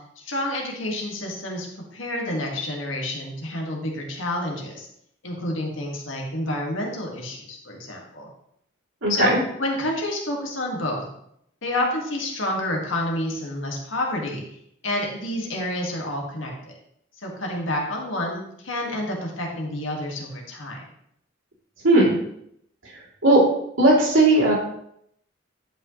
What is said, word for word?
Strong education systems prepare the next generation to handle bigger challenges, including things like environmental issues, for example. So, Okay. when countries focus on both, they often see stronger economies and less poverty, and these areas are all connected. So, cutting back on one can end up affecting the others over time. Hmm. Well, let's say a